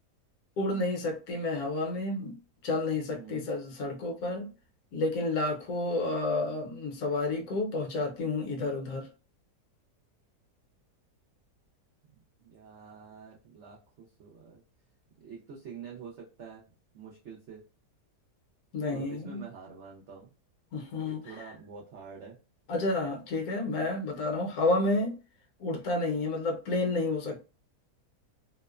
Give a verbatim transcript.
उड़ नहीं सकती मैं हवा में, चल नहीं सकती हम्म। स- सड़कों पर, लेकिन लाखों अ, सवारी को पहुंचाती हूँ इधर उधर। यार लाखों सवार, एक तो सिग्नल हो सकता है मुश्किल से। छोड़ो, इसमें नहीं। मैं हार मानता हूँ। ये हम्म, थोड़ा बहुत हार्ड है। अच्छा ठीक है, मैं बता रहा हूँ, हवा में उड़ता नहीं है, मतलब प्लेन नहीं हो सकता।